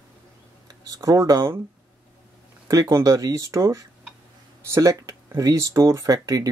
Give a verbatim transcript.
Scroll down, click on the Restore, select Restore Factory